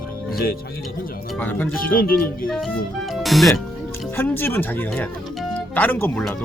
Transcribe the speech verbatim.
이제 자기가 편집 안 하고 맞아, 편집 직원 주는 게 그거. 근데 편집은 자기가 해야 돼. 다른 건 몰라도